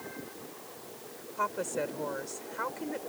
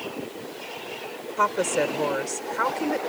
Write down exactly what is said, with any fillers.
Papa said, "Horace, how can it